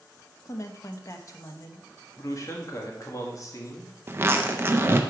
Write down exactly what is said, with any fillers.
Clement went back to London. Roshan Kar come on the scene.